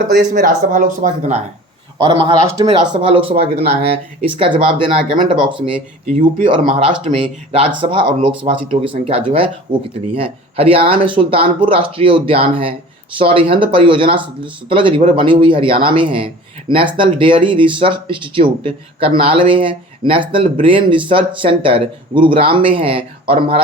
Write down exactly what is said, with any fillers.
प्रदेश में राज्यसभा लोकसभा कितना है और महाराष्ट्र में राज्यसभा लोकसभा कितना है, इसका जवाब देना है कमेंट बॉक्स में कि यूपी और महाराष्ट्र में राज्यसभा और लोकसभा सीटों की संख्या जो है वो कितनी है। हरियाणा में सुल्तानपुर राष्ट्रीय उद्यान है। सौरिहंद परियोजना सतलज रिवर बनी हुई हरियाणा में है। National dairy research institute Karnal में है। National brain research centre Gurugram में है और